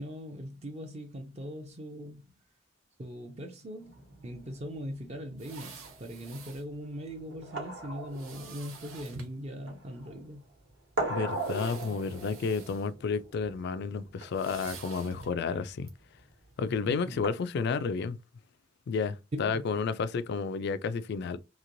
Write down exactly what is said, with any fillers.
No, el tipo así con todo su, su verso empezó a modificar el Baymax para que no fuera como un médico personal, sino como una especie de ninja androide. Verdad, como verdad que tomó el proyecto del hermano y lo empezó a como a mejorar así. Aunque el Baymax igual funcionaba re bien. Ya, Sí, estaba como en una fase como ya casi final.